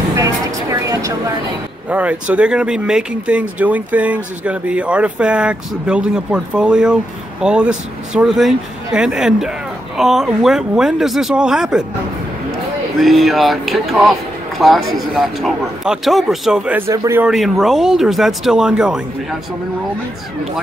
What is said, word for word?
based experiential learning. All right, so they're going to be making things, doing things. There's going to be artifacts, building a portfolio, all of this sort of thing. Yes. And and uh, when, when does this all happen? The uh, kickoff class is in October. October. So has everybody already enrolled, or is that still ongoing? We have some enrollments. We'd like